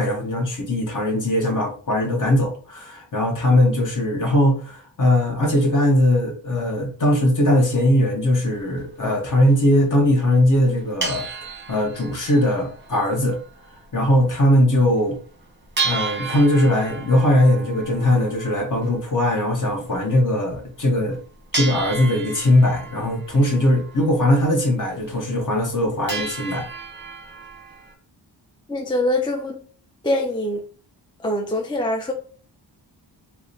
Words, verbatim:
然后你要取缔唐人街，想把华人都赶走，然后他们就是，然后呃，而且这个案子呃，当时最大的嫌疑人就是呃唐人街当地唐人街的这个呃主事的儿子，然后他们就。嗯，他们就是来刘昊然演的这个侦探呢，就是来帮助破案，然后想还这个这个这个儿子的一个清白，然后同时就是如果还了他的清白，就同时就还了所有华人的清白。你觉得这部电影，嗯，总体来说